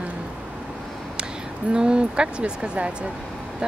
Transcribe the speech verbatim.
Ну, как тебе сказать?